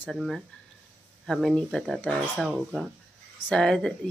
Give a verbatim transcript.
असल में हमें नहीं पता था ऐसा होगा। शायद